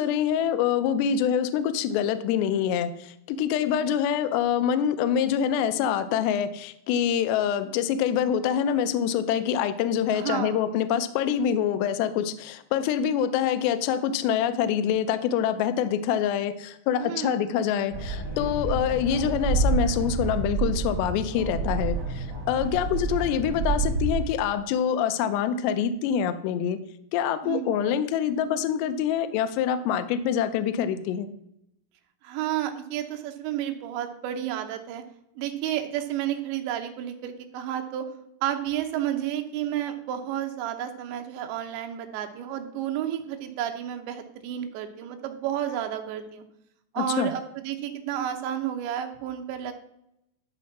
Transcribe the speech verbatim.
रही हैं अ, वो भी जो है उसमें कुछ गलत भी नहीं है। क्योंकि कई बार जो है अ, मन में जो है ना ऐसा आता है कि अ, जैसे कई बार होता है ना, महसूस होता है कि आइटम जो है चाहे वो हाँ, अपने पास पड़ी भी हो वैसा कुछ, पर फिर भी होता है कि अच्छा कुछ नया खरीद ले ताकि थोड़ा बेहतर दिखा जाए, थोड़ा अच्छा हुँ, दिखा जाए। तो अ, ये जो है ना ऐसा महसूस होना बिल्कुल स्वाभाविक ही रहता है। अ, क्या आप मुझे थोड़ा ये भी बता सकती हैं कि आप जो अ, सामान खरीदती हैं अपने लिए, क्या आप वो हुँ। ऑनलाइन खरीदना पसंद करती हैं या फिर आप मार्केट में जाकर भी खरीदती हैं? हाँ, ये तो सच में मेरी बहुत बड़ी आदत है। देखिए, जैसे मैंने खरीदारी को लेकर के कहा तो आप ये समझिए कि मैं बहुत ज़्यादा समय जो है ऑनलाइन बताती हूँ और दोनों ही खरीदारी मैं बेहतरीन करती हूँ, मतलब बहुत ज़्यादा करती हूँ। अच्छा। और अब तो देखिए कितना आसान हो गया है फ़ोन पे लग